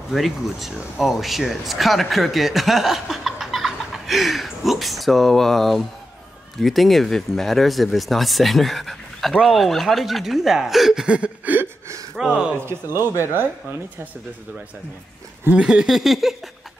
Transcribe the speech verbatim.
Very good. Oh shit, it's kind of crooked. Oops. So, um, do you think if it matters if it's not center? Bro, how did you do that? Bro. Well, it's just a little bit, right? Well, let me test if this is the right size again.